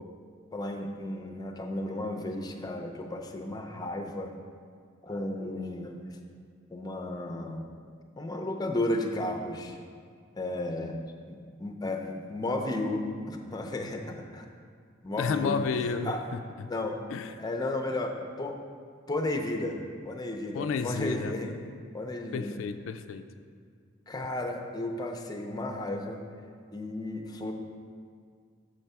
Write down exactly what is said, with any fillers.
Falar em, em Natal, me lembro uma vez, cara, que eu passei uma raiva com uma, uma locadora de carros. É, é, Movil. Movil. Móvel. Ah, não. É, não, não, melhor. Pô- Pônei Vida. Pônei Vida. Pôneis Pônei Vida. Vida. Pônei Vida. Perfeito, perfeito. Cara, eu passei uma raiva e foi